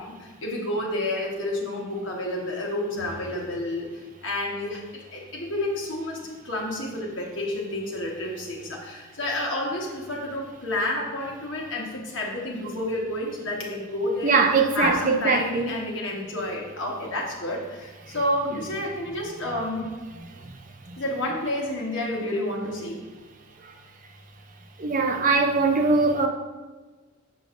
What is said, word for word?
If you go there, if there is no book available, uh, rooms are available, and it, it, it will be like so much clumsy for the vacation things or the trip things. uh. So I, I always prefer to do plan according to it and fix everything before we are going so that we can go there, Yeah, have exactly, some time, exactly. and we can enjoy it. Okay, that's good. So you said, can you just um, is there one place in India you really want to see? Yeah, I want to uh,